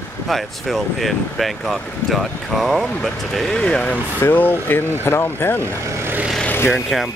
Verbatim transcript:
Hi, it's Phil in Bangkok dot com, but today I am Phil in Phnom Penh, here in Cambodia.